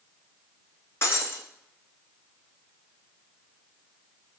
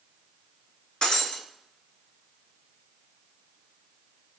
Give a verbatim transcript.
(no speech)